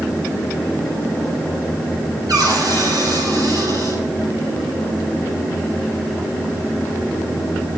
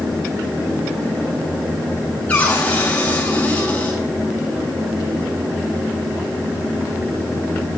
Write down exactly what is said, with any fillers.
(no speech)